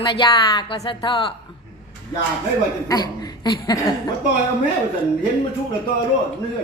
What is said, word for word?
มายากว่าสะเทาะอยากให้ว่าจะถ่วงมาต่อยเอาแม่ว่าจะเห็นมาชุกแล้วต่อยโลดเนื้อ